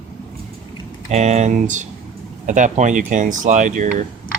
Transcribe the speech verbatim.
And at that point you can slide your